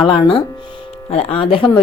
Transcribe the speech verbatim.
ആളാണ് അദ്ദേഹം.